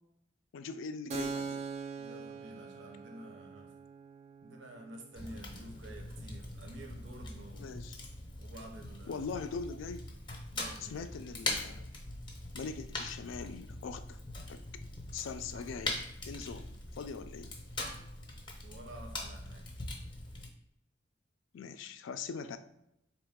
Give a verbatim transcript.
ونشوف ايه اللي جاي بعدين. يلا بينا عشان عندنا عندنا ناس تانية ضيوف جاية كتير، أمير برضه ماشي. وبعد ال والله دورنا جاي. سمعت ان ال- ملكة الشمال اختك سانسا جاي تنزل، فاضية ولا ايه؟ ولا أعرف عنها حاجة. ماشي خلاص سيبنا